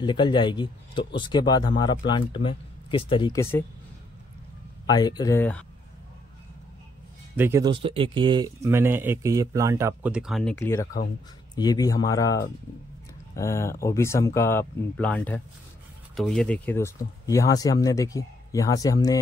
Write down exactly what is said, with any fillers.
निकल जाएगी तो उसके बाद हमारा प्लांट में किस तरीके से आए। देखिए दोस्तों, एक ये मैंने एक ये प्लांट आपको दिखाने के लिए रखा हूँ। ये भी हमारा ओबिसम का प्लांट है। तो ये देखिए दोस्तों, यहाँ से हमने देखिए यहाँ से हमने